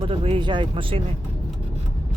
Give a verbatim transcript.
Тут виїжджають машини